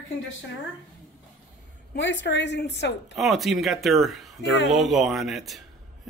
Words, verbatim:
Conditioner. Moisturizing soap. Oh, it's even got their their yeah. logo on it.